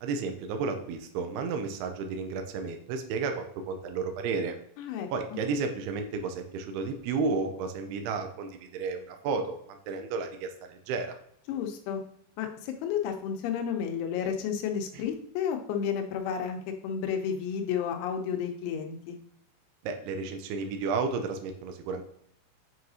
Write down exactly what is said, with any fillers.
Ad esempio, dopo l'acquisto, manda un messaggio di ringraziamento e spiega quanto conta il loro parere. Ah, Poi ecco. chiedi semplicemente cosa è piaciuto di più o cosa invita a condividere una foto, mantenendo la richiesta leggera. Giusto. Ma secondo te funzionano meglio le recensioni scritte o conviene provare anche con brevi video, audio dei clienti? Beh, le recensioni video auto trasmettono sicuramente